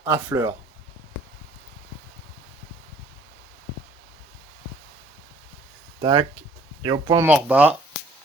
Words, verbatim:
à fleurs. Tac. Et au point mort bas.